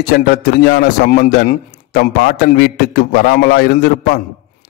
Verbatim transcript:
சென்ற திருஞான சம்பந்தன் தம் பாட்டன் வீட்டுக்கு வராமலா இருந்திருப்பான்?